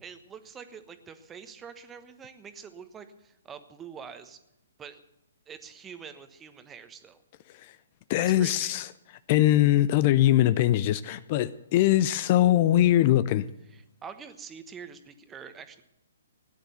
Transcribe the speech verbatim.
It looks like it, like the face structure and everything makes it look like uh, Blue Eyes, but it's human with human hair still. That's and other human appendages, but it is so weird looking. I'll give it C tier just because, or actually,